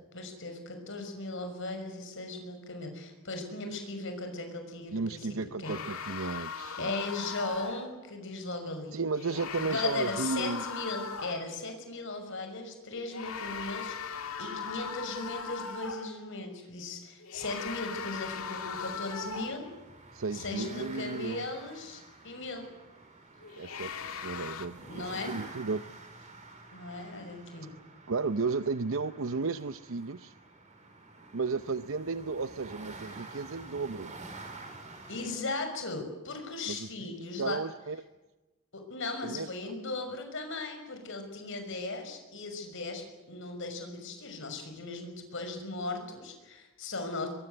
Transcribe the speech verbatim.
Depois teve catorze mil ovelhas e seis mil camelos. Depois tínhamos que ir ver quanto é que ele tinha. Tínhamos que ir ver quanto é que ele tinha. É João que diz logo ali. Sim, mas eu já também já ouvi. Era sete mil, era sete mil ovelhas, três mil camelos e quinhentas jumentas de bois e jumentos. Disse sete mil, depois ele ficou com catorze mil, seis mil camelos e mil. É certo, não é? Não é? Olha aqui. Claro, Deus até lhe deu os mesmos filhos, mas a fazenda em dobro, ou seja, mas a riqueza em dobro. Exato, porque os mas filhos lá... Não, mas foi em dobro também, porque ele tinha dez e esses dez não deixam de existir. Os nossos filhos, mesmo depois de mortos, são